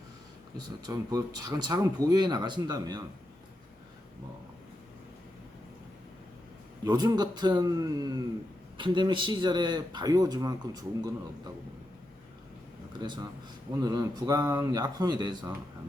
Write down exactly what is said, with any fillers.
그래서 좀 차근차근 보유해 나가신다면 뭐 요즘 같은 팬데믹 시절에 바이오주만큼 좋은 거는 없다고 봅니다. 그래서 오늘은 부강 약품에 대해서